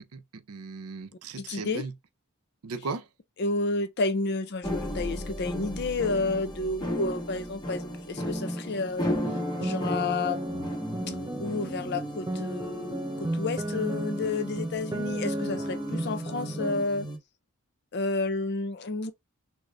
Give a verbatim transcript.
Mmh mh, mmh mh. Une Très, petite très idée? bonne de quoi? Heu, tu as une, heu, enfin, je tu as est-ce que tu as une idée, heu, de où, heu, par exemple par exemple, est-ce que ça serait, heu, genre à, mmh, où vers la côte, heu, côte ouest, heu, de des États-Unis? Est-ce que ça serait plus en France, heu, heu, l mmh